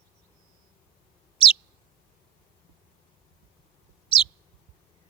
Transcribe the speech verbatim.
(no speech)